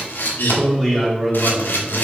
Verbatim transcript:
Shortly, I wrote a letter.